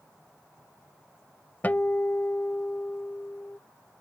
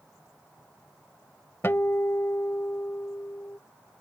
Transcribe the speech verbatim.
(no speech)